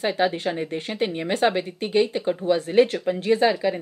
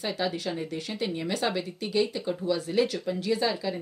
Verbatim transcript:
सहायता दिशा निर्देशें ते नियमें स्हाबै दित्ती गेई ते कठुआ जिले च पंजी हजार घरें